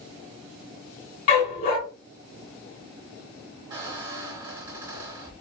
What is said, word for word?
(no speech)